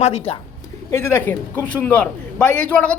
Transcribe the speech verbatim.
ভাদিটা। এই যে দেখেন খুব সুন্দর ভাই, এই জোড়া